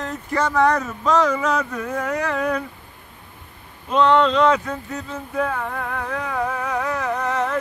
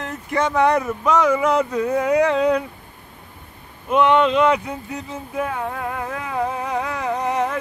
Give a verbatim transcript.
Kemer bağladın o ağacın dibinde